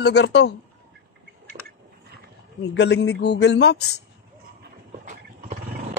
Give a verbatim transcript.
lugar to. Ang galing ni Google Maps.